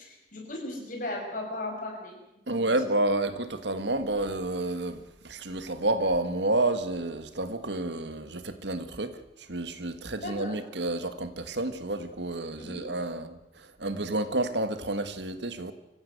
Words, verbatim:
Du coup, je me suis dit, bah, pourquoi pas en parler. Ouais, bah écoute, totalement. Bah, euh, si tu veux savoir, bah moi, j'ai- je t'avoue que je fais plein de trucs. Je suis, je suis très D'accord. dynamique, euh, genre comme personne, tu vois. Du coup, euh, j'ai un, un besoin constant d'être en activité, tu vois.